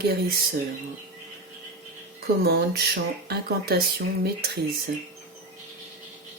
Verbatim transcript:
guérisseur. Commande, chant, incantation, maîtrise.